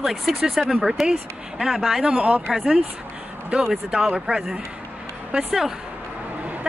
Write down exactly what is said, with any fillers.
like six or seven birthdays and I buy them all presents, though it's a dollar present, but still